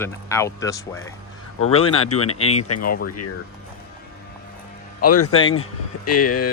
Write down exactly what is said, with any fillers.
and out this way. We're really not doing anything over here. Other thing is